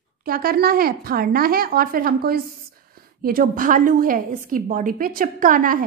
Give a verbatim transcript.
क्या करना है, फाड़ना है और फिर हमको इस ये जो भालू है इसकी बॉडी पे चिपकाना है।